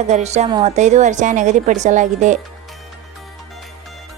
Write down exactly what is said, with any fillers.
ಗರಿಷ್ಠ ಮೂವತ್ತೈದು ವರ್ಷ ನಿಗದಿಪಡಿಸಲಾಗಿದೆ.